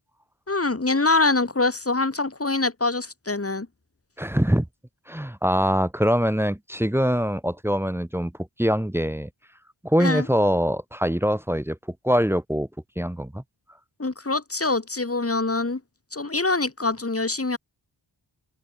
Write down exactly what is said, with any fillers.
음, 옛날에는 그랬어. 한참 코인에 빠졌을 때는. 아, 그러면은 지금 어떻게 보면은 좀 복귀한 게 응, 코인에서 다 잃어서 이제 복구하려고 복귀한 건가? 음, 그렇지. 어찌 보면은 좀 이러니까 좀 열심히